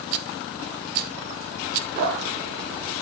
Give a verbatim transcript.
(no speech)